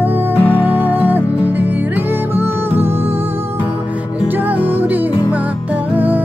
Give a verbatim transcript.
(no speech)